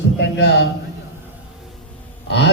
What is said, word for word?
ఖచ్చితంగా